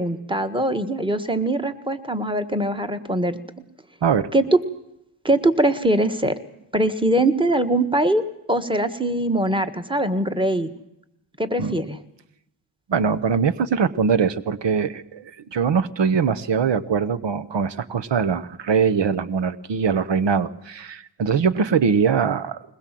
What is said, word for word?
preguntado y ya yo sé mi respuesta. Vamos a ver qué me vas a responder tú. A ver. ¿Qué tú, qué tú prefieres ser? ¿Presidente de algún país o ser así monarca, sabes? Un rey. ¿Qué prefieres? Bueno, para mí es fácil responder eso porque yo no estoy demasiado de acuerdo con, con esas cosas de los reyes, de las monarquías, los reinados. Entonces yo preferiría